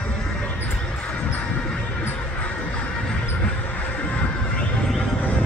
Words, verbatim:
(no speech)